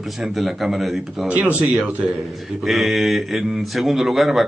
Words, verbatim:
Presente en la Cámara de Diputados. ¿Quién lo seguía usted, diputado? Eh, en segundo lugar va